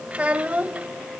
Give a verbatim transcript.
Halo,